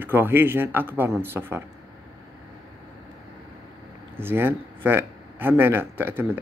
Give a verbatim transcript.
الكوهيجن أكبر من صفر. زين، فهمنا تعتمد